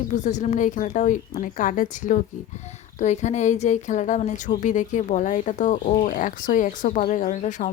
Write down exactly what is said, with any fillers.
বুঝতেছিলাম না এই খেলাটা ওই মানে কার্ডে ছিল কি। তো এখানে এই যে এই খেলাটা মানে ছবি দেখে বলা, এটা তো ও একশোই একশো পাবে, কারণ এটা